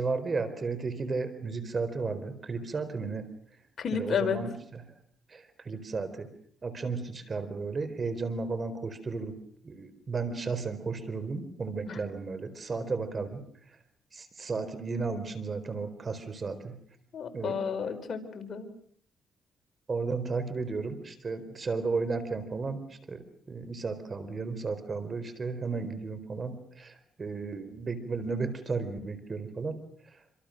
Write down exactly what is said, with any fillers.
Vardı ya TRT ikide müzik saati vardı. Klip saati mi ne? Böyle Klip o evet. zaman işte klip saati. Akşamüstü çıkardı böyle. Heyecanla falan koştururduk. Ben şahsen koştururdum. Onu beklerdim böyle. Saate bakardım. S- Saati yeni almışım zaten o Casio saati. Böyle Aa, çok güzel. oradan takip ediyorum. İşte dışarıda oynarken falan işte e, bir saat kaldı, yarım saat kaldı. İşte hemen gidiyorum falan. E, bek böyle nöbet tutar gibi bekliyorum falan.